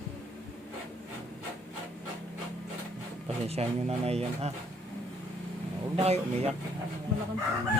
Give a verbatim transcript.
Pasensyahan nyo na na yan ha. Huwag na kayo umiyak.